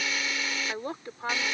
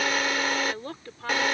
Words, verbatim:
I looked upon the